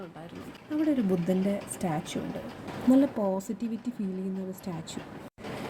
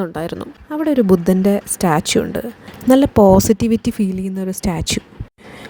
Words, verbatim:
ഉണ്ടായിരുന്നു. അവിടെ ഒരു ബുദ്ധൻ്റെ സ്റ്റാച്ചു ഉണ്ട്, നല്ല പോസിറ്റിവിറ്റി ഫീൽ ചെയ്യുന്ന ഒരു സ്റ്റാച്ചു.